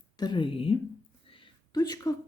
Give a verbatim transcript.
три, точка